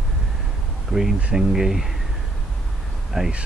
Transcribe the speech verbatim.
green thingy, ace.